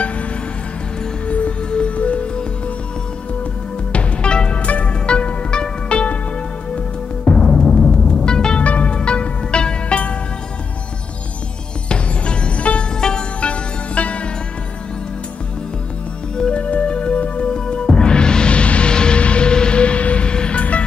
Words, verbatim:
(no speech)